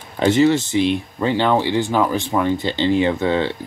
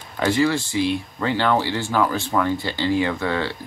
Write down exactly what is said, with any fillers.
As you will see, right now it is not responding to any of the